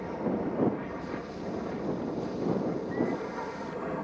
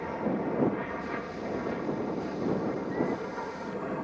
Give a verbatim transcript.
(no speech)